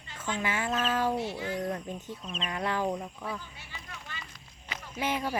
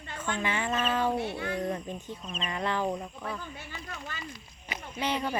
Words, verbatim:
ของน้าเราเออมันเป็นที่ของน้าเราแล้วก็แม่ก็แบบ